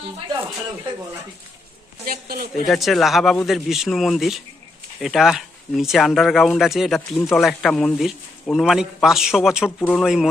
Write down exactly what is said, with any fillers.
এটা হচ্ছে লাহাবাবুদের বিষ্ণু মন্দির। এটা নিচে আন্ডারগ্রাউন্ড আছে, এটা তিনতলা একটা মন্দির, অনুমানিক পাঁচশো বছর পুরনো এই